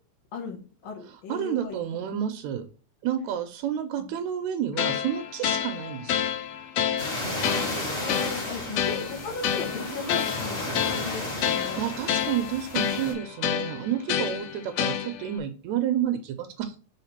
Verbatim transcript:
あるあるあるんだと思います。なんかその崖の上にはその木しかないんですよ。あ、確かに確かにそうですね。あの木が覆ってたからちょっと今言われるまで気がつかない。